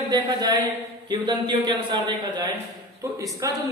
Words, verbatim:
देखा जाए, किंवदंतियों के अनुसार देखा जाए तो इसका जो